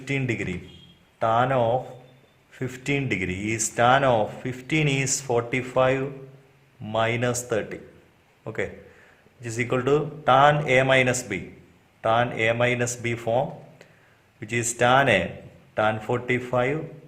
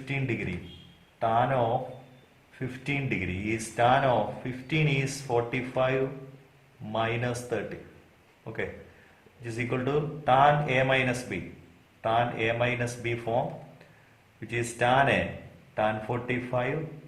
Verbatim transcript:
fifteen degree. Tan of fifteen degree is tan of fifteen is forty-five minus thirty. Okay, which is equal to tan A minus B. Tan A minus B form, which is tan A, tan forty-five